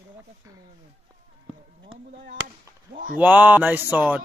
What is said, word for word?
Wow, nice shot.